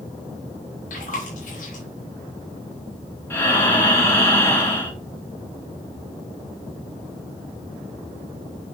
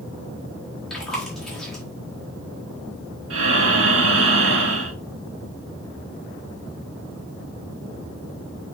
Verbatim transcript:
(no speech)